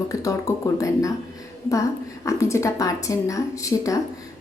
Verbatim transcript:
ওকে তর্ক করবেন না, বা আপনি যেটা পারছেন না সেটা